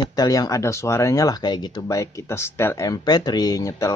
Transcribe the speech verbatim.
nyetel yang ada suaranya lah kayak gitu, baik kita setel M P tiga, nyetel